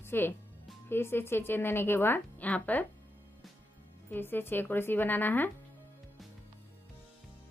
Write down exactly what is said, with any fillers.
छः, फिर से छः चेन देने के बाद यहाँ पर फिर से छः क्रोशे बनाना है।